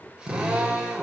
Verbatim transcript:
(no speech)